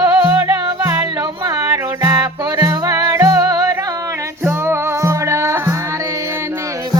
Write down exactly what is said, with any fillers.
વાલો મારો ડાકોર વાળો રણ છોડ હારે ને